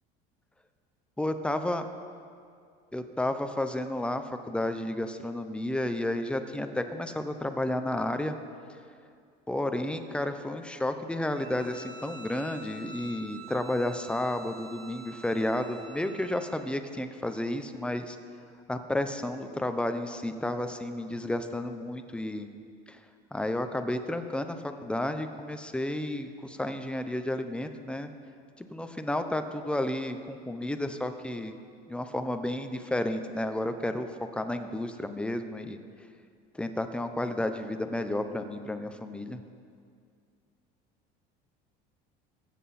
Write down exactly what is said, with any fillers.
Pô, eu tava, eu tava fazendo lá a faculdade de gastronomia e aí já tinha até começado a trabalhar na área. Porém, cara, foi um choque de realidade assim tão grande e trabalhar sábado, domingo e feriado, meio que eu já sabia que tinha que fazer isso, mas a pressão do trabalho em si estava assim me desgastando muito e aí eu acabei trancando a faculdade e comecei a cursar engenharia de alimentos, né? Tipo, no final tá tudo ali com comida, só que de uma forma bem diferente, né? Agora eu quero focar na indústria mesmo e tentar ter uma qualidade de vida melhor para mim, para minha família.